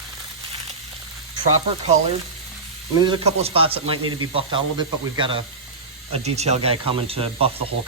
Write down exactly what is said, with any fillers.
Proper colored. I mean, there's a couple of spots that might need to be buffed out a little bit, but we've got a, a detail guy coming to buff the whole